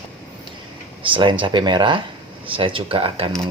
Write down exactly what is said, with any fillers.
Selain cabai merah, saya juga akan